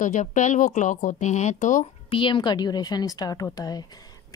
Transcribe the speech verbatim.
तो जब twelve O clock होते हैं तो पीएम का ड्यूरेशन स्टार्ट होता है।